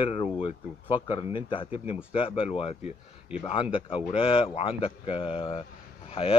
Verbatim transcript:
وتفكر ان انت هتبني مستقبل ويبقى عندك اوراق وعندك حياه